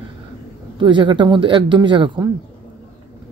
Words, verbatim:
তো এই জায়গাটার মধ্যে একদমই জায়গা কম।